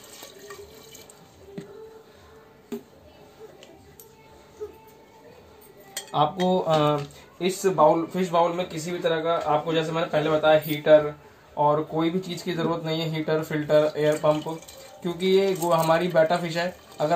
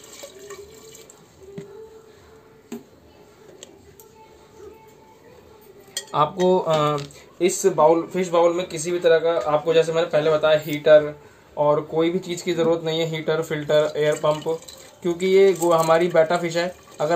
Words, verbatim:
आपको आ, इस bowl fish bowl में किसी भी तरह का आपको जैसे मैंने पहले बताया हीटर और कोई भी चीज़ की ज़रूरत नहीं है, हीटर, फिल्टर, एयर पंप, क्योंकि ये हमारी बेटा फिश है। अगर